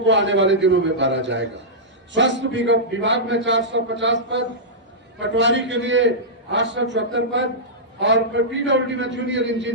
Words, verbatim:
वो आने वाले दिनों में भरा जाएगा। स्वास्थ्य विभाग में चार सौ पचास पद, पटवारी के लिए आठ सौ चौहत्तर पद और पीडब्ल्यूडी में जूनियर इंजीनियर